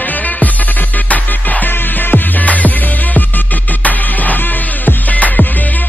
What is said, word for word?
(no speech)